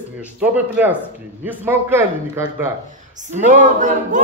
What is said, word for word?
Чтобы пляски не смолкали никогда. С Новым годом!